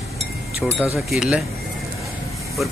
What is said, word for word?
छोटा सा केला है और